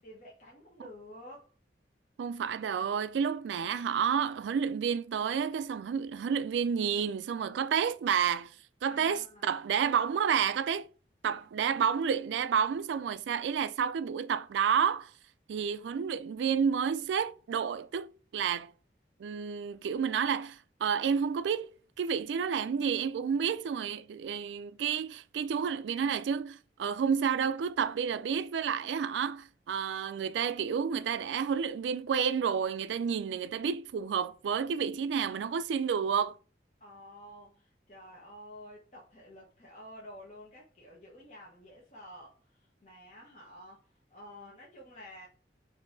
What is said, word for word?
Thì vẽ cánh cũng được. Không phải bà ơi, cái lúc mà họ huấn luyện viên tới á, cái xong huấn huấn luyện viên nhìn xong rồi có test bà, có test Sao tập nào? đá bóng á bà, có test tập đá bóng, luyện đá bóng, xong rồi sao ý là sau cái buổi tập đó thì huấn luyện viên mới xếp đội, tức là ừm, kiểu mình nói là ờ, em không có biết cái vị trí đó làm cái gì, em cũng không biết, xong rồi ừ, cái cái chú huấn luyện viên nói là chứ ờ, không sao đâu, cứ tập đi là biết, với lại á hả Ờ, người ta kiểu người ta đã huấn luyện viên quen rồi, người ta nhìn là người ta biết phù hợp với cái vị trí nào, mình không có xin được. Ồ, trời ơi, tập thể lực thể ơ đồ luôn các kiểu dữ dằn dễ sợ. Mà họ ờ, nói chung là